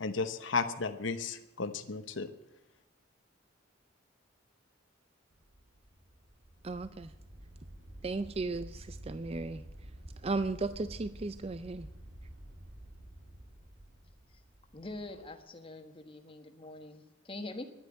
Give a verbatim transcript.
and just ask that grace continue to. Oh, okay. Thank you, Sister Mary. Um, Doctor T, please go ahead. Good afternoon, good evening, good morning. Can you hear me?